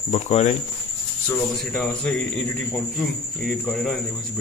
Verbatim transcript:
भर्खरै सो अब सेट आउँछ एडिटिङ गर्छु एडिट गरेर अनि त्यसपछि